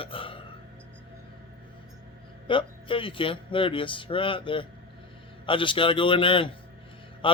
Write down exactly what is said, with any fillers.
Yep, yeah, you can. There it is, right there. I just got to go in there and